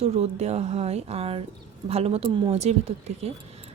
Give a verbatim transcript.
রোদ দেওয়া হয় আর ভালো মতো মজে ভেতর থেকে,